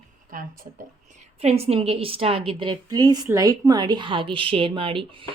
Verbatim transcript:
ಕಾಣಿಸುತ್ತೆ. ಫ್ರೆಂಡ್ಸ್, ನಿಮಗೆ ಇಷ್ಟ ಆಗಿದ್ದರೆ ಪ್ಲೀಸ್ ಲೈಕ್ ಮಾಡಿ, ಹಾಗೆ ಶೇರ್ ಮಾಡಿ.